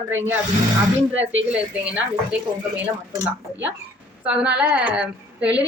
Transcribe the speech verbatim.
பண்றீங்க அப்படின்னு அப்படின்ற ஸ்டேஜில் இருக்கிறீங்கன்னா மிஸ்டேக் உங்கள் மேலே மட்டும்தான். சரியா? ஸோ அதனால டெய்லரிங்